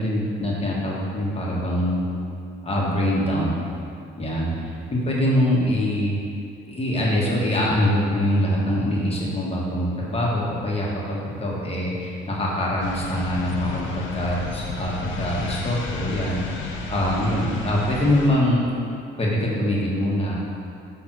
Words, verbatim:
na tinatawag yung para bang, ah, brain dump, 'yan. Yung puwede mong i ialis o i-a-unload mo yung lahat ng iniisip mo bago magtrabaho o kaya kapag ikaw, eh, nakakaranas na nga ng parang pagka ah, pagka-istorbo 'yan, um, ah, puwede mo namang puwede kang tumigil muna.